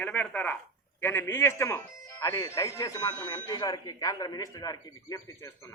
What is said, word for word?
నిలబెడతారా అని మీ ఇష్టము. అది దయచేసి మాత్రం ఎంపీ గారికి కేంద్ర మినిస్టర్ గారికి విజ్ఞప్తి చేస్తున్నారు.